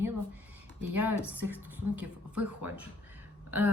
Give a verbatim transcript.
І я з цих стосунків виходжу.